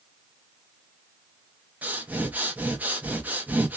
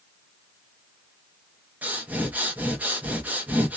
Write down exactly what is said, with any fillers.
(no speech)